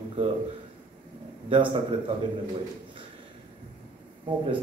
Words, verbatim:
că de asta cred că avem nevoie. Mă opresc.